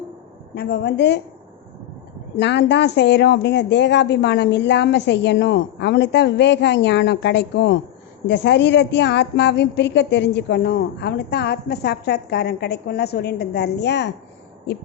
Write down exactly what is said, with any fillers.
நம்ம வந்து நான் தான் செய்கிறோம் அப்படிங்கிற தேகாபிமானம் இல்லாமல் செய்யணும். அவனுக்கு தான் விவேக ஞானம் கிடைக்கும். இந்த சரீரத்தையும் ஆத்மாவையும் பிரிக்க தெரிஞ்சுக்கணும். அவனுக்கு தான் ஆத்ம சாட்சாத்காரம் கிடைக்கும்லாம் சொல்லிட்டு இருந்தார் இல்லையா.